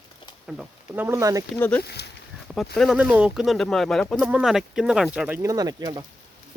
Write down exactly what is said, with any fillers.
കണ്ടോ? അപ്പം നമ്മൾ നനയ്ക്കുന്നത് അപ്പോൾ അത്രയും നന്നായി നോക്കുന്നുണ്ട് മരം. അപ്പം നമ്മൾ നനയ്ക്കുന്ന കാണിച്ചാട്ടോ, ഇങ്ങനെ നനയ്ക്കുക. കണ്ടോ?